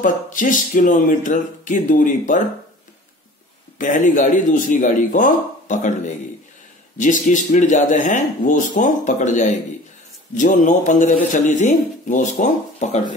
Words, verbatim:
पच्चीस किलोमीटर की दूरी पर पहली गाड़ी दूसरी गाड़ी को पकड़ लेगी। जिसकी स्पीड ज्यादा है वो उसको पकड़ जाएगी, जो नौ पंद्रह पे चली थी वो उसको पकड़ लेगी।